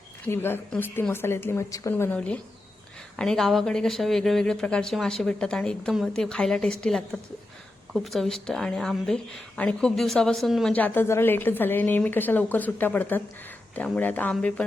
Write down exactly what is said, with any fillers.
ही बघा नुसती मसाल्यातली मच्छी पण बनवली आहे. आणि गावाकडे कशा वेगळे वेगळे प्रकारचे मासे भेटतात आणि एकदम ते खायला टेस्टी लागतात, खूप चविष्ट. आणि आंबे आणि खूप दिवसापासून म्हणजे आता जरा लेटच झाले, नेहमी कशा लवकर सुट्ट्या पडतात त्यामुळे आता आंबे पण